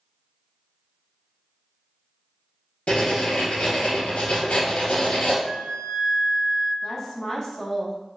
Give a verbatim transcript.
Bless my soul.